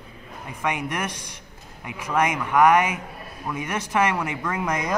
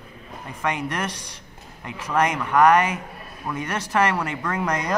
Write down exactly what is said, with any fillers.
They find this, they climb high. Only this time when they bring my